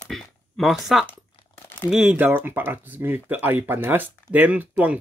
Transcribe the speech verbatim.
masak ini dalam empat ratus mililiter air panas, then tuang